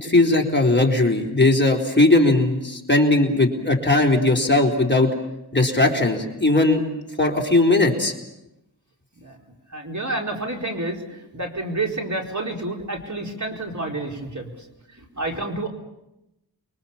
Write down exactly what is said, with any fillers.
It feels like a luxury. There's a freedom in spending with a time with yourself without distractions, even for a few minutes. Yeah. And you know, and the funny thing is that embracing that solitude actually strengthens my relationships. I come to